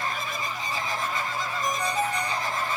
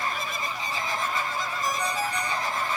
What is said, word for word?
(no speech)